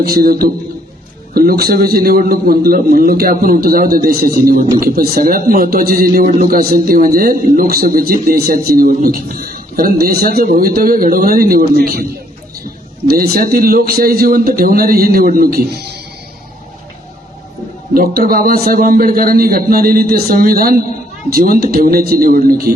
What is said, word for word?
लक्ष देतो. लोकसभेची निवडणूक म्हटलं म्हणलो की आपण म्हणतो जाऊ दे देशाची निवडणूक आहे, पण सगळ्यात महत्वाची जी निवडणूक असेल ती म्हणजे लोकसभेची देशाची निवडणूक आहे. कारण देशाचं भवितव्य घडवणारी निवडणूक आहे, देशातील लोकशाही जिवंत ठेवणारी ही निवडणूक आहे. डॉक्टर बाबासाहेब आंबेडकरांनी घटना लिहिली ते संविधान जिवंत ठेवण्याची निवडणूक आहे.